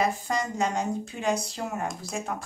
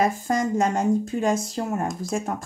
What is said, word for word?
la fin de la manipulation, là, vous êtes en train